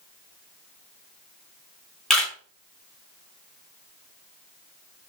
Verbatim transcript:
(no speech)